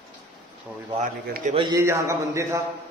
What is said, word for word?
तो अभी बाहर निकलते, भाई ये यहाँ का मंदिर था,